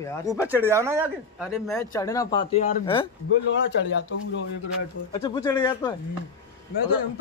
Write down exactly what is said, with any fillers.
यार ऊपर चढ़ जाओ ना जाके। अरे मैं चढ़ ना पाते यार, वो लोड़ा चढ़ जाता हूँ। अच्छा वो चढ़ जाता है, मैं तो